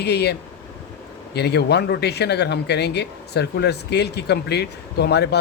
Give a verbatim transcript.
गई है, यानी कि वन रोटेशन अगर हम करेंगे सर्कुलर स्केल की कंप्लीट, तो हमारे पास